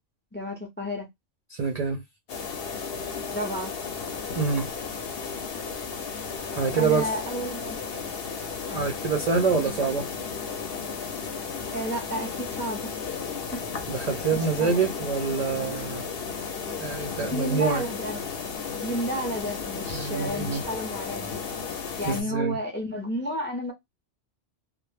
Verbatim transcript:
جامعة القاهرة. سنة كام؟ رابعة. امم على كده بس. أنا أول. على كده سهلة ولا صعبة؟ آه، لأ أكيد صعبة. دخلتيها بمزاجك ولا يعني ده من ده على مجموعك؟ ده من ده على ده مش مش حاجة معينة. يعني هو ازاي؟ المجموع أنا